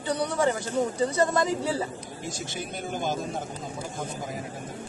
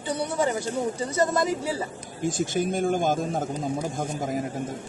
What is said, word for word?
പറയാം, പക്ഷെ നൂറ്റൊന്ന് ശതമാനം ഇല്ലല്ല. ഈ ശിക്ഷയിന്മേലുള്ള വാദം നടക്കുമ്പോൾ നമ്മുടെ ഭാഗം പറയാനൊക്കെ